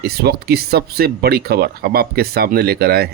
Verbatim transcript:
इस वक्त की सबसे बड़ी खबर हम आपके सामने लेकर आए हैं।